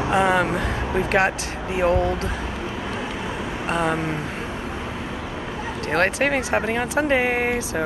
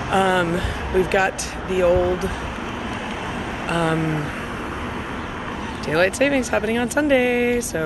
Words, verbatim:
Um, we've got the old um, daylight savings happening on Sunday, so